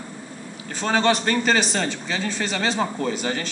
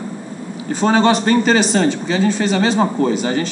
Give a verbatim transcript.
E foi um negócio bem interessante, porque a gente fez a mesma coisa. A gente